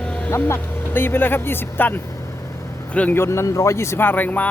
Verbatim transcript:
น้ำหนักตีไปเลยครับยี่สิบตันเครื่องยนต์นั้นหนึ่งร้อยยี่สิบห้าแรงม้า